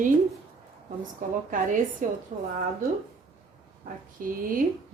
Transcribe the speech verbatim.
Vamos colocar esse outro lado aqui.